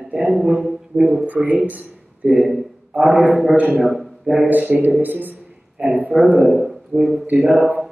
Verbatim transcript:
And then we, we will create the R D F version of various databases, and further we will develop